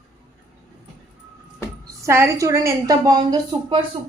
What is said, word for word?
శారీ చూడండి ఎంత బాగుందో, సూపర్ సూపర్